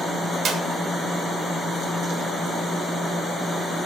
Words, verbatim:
(no speech)